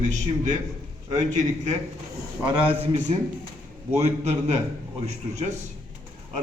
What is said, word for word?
Şimdi öncelikle arazimizin boyutlarını oluşturacağız.